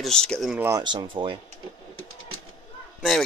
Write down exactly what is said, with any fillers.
Just get them lights on for you. There we go.